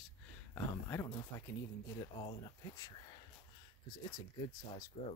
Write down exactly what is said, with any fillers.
Um, I don't know if I can even get it all in a picture because it's a good sized growth.